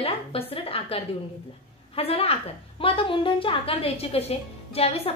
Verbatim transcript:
त्याला पसरट आकार देऊन घेतला. हा झाला आकार. मग आता मुंड्यांचे आकार द्यायचे कसे? ज्यावेळेस